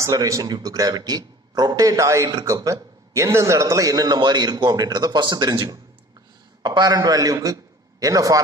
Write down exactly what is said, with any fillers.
acceleration due to gravity rotate ஆயிட்டு இருக்கப்ப எந்தெந்த இடத்துல என்னென்ன மாதிரி இருக்கும் அப்படின்றத ஃபர்ஸ்ட் தெரிஞ்சுக்கணும். apparent வேல்யூக்கு என்ன